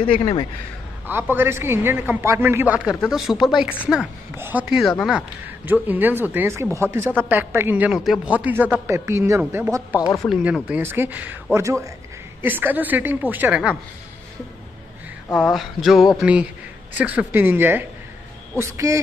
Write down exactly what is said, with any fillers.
देखने में। आप अगर इसके इंजन कंपार्टमेंट की बात करते हैं तो सुपर बाइक्स ना बहुत ही ज़्यादा ना जो इंजन्स होते हैं इसके बहुत ही ज़्यादा पैक पैक इंजन होते हैं, बहुत ही ज़्यादा पेपी इंजन होते हैं, बहुत पावरफुल इंजन होते हैं इसके। और जो इसका जो सीटिंग पोस्चर है ना आ, जो अपनी सिक्स फिफ्टी निंजा है उसके